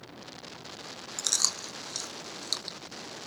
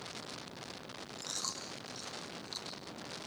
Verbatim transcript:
(no speech)